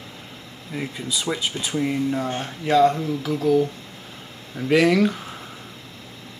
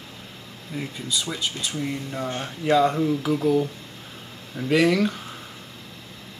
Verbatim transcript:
You can switch between uh, Yahoo, Google, and Bing.